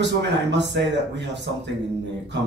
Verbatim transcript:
Women, I must say that we have something in common.